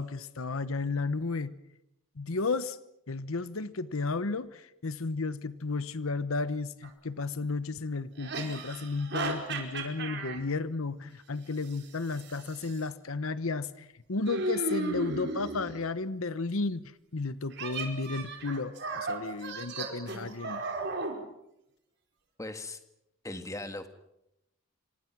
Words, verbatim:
que estaba allá en la nube. Dios, el Dios del que te hablo, es un Dios que tuvo sugar daddies, que pasó noches en el Hilton y otras en un pueblo que no llega ni el gobierno, al que le gustan las casas en las Canarias, uno que se endeudó para farrear en Berlín y le tocó vender el culo para sobrevivir en Copenhague. Pues el diálogo.